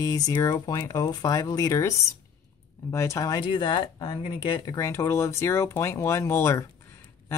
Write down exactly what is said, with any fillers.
zero point zero five liters. And by the time I do that, I'm going to get a grand total of zero point one molar.